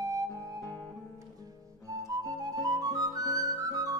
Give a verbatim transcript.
(no speech)